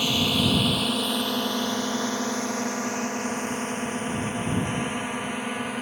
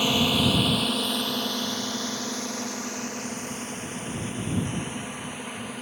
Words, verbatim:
(no speech)